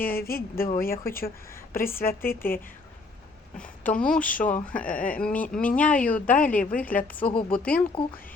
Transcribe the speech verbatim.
Відео я хочу присвятити тому, що міняю далі вигляд свого будинку